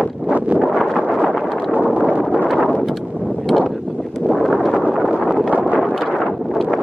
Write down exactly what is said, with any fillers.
(no speech)